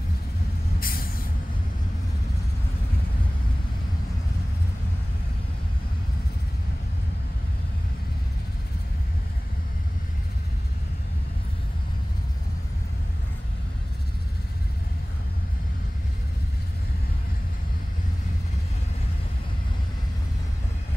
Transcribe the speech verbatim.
(no speech)